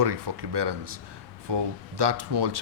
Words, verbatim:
for forbearance for that small child.